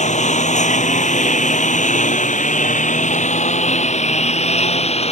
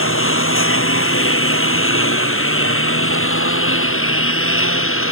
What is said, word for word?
(no speech)